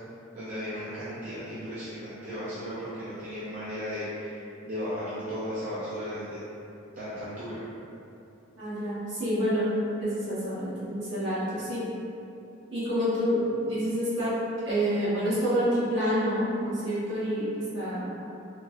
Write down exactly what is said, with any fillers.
donde había una cantidad impresionante de basura porque no tenían manera de, de bajar toda esa basura desde tanta altura. Ah, ya. Sí, bueno, pues estás hablando de será alto, sí. Y como tú dices, está, eh, bueno, es todo altiplano, ¿no es cierto? Y está